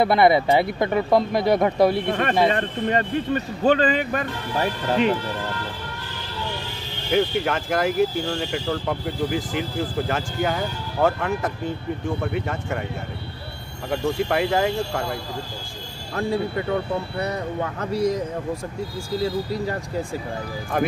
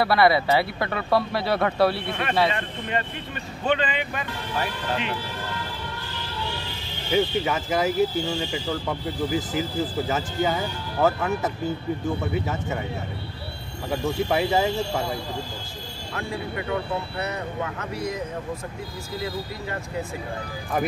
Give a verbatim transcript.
बना रहता है कि पेट्रोल पंप में जो है घटतौली की सूचना है। तुम यार बीच में बोल रहे हैं एक बार जी। फिर उसकी जांच कराई गई। तीनों ने पेट्रोल पंप के जो भी सील थी उसको जांच किया है और अन्य तकनीकी बिंदुओं पर भी जांच कराई जा रही है। अगर दोषी पाए जाएंगे तो कार्रवाई की भी अवश्य। अन्य भी पेट्रोल पंप है वहाँ भी हो सकती है, इसके लिए रूटीन जाँच कैसे कराई जाएगी?